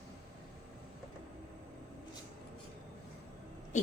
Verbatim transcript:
এই